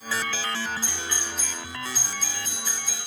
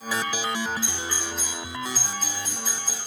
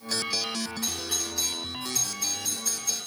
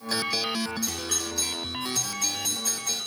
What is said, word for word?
(no speech)